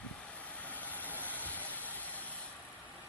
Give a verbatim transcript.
(no speech)